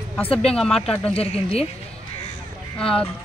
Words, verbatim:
అసభ్యంగా మాట్లాడడం జరిగింది.